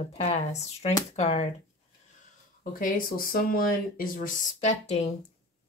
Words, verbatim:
Past, Strength card. Okay, so someone is respecting